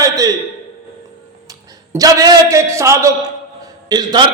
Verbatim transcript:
जब एक एक साधक इस धरती